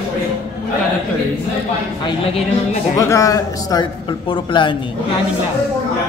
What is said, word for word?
Ay, lagay naman lagay. Kumbaga, start, puro planning. Planning lang.